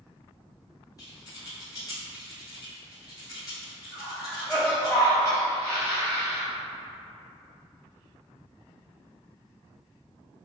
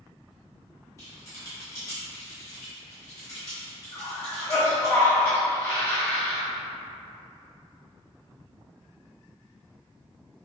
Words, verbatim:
(no speech)